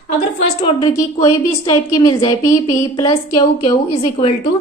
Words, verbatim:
अगर first order की कोई भी इस टाइप की मिल जाए, P P plus Q Q is equal to